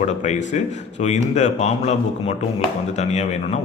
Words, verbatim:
Price. So இந்த formula book மட்டும் உங்களுக்கு வந்து தனியாக வேணும்னா